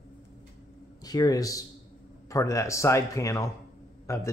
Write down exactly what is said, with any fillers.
here is part of that side panel of the